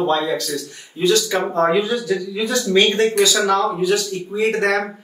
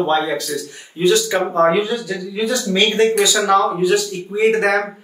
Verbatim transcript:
y-axis. You just come, uh, you just you just make the equation now. You just equate them.